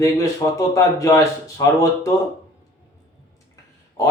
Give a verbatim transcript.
দেখবে সততার জয় সর্বত্র।